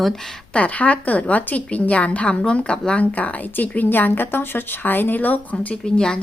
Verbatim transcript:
นุษย์แต่ถ้าเกิดว่าจิตวิญญาณทำร่วมกับร่างกายจิตวิญญาณก็ต้องชดใช้ในโลกของจิตวิญญาณ